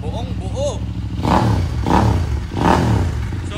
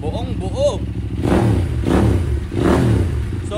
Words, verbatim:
Bohong, bohong. So,